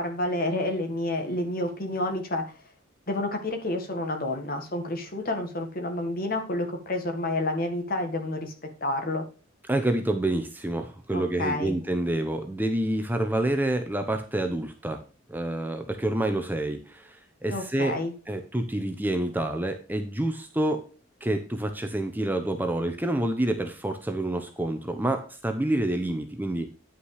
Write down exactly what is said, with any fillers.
far valere le mie le mie opinioni, cioè devono capire che io sono una donna, son cresciuta, non sono più una bambina, quello che ho preso ormai è la mia vita e devono rispettarlo. Hai capito benissimo quello che che Okay. intendevo. Devi far valere la parte adulta, ehm, perché ormai lo sei e se, Okay. ehm, tu ti ritieni tale, è giusto che tu faccia sentire la tua parola, il che non vuol dire per forza avere uno scontro, ma stabilire dei limiti. Quindi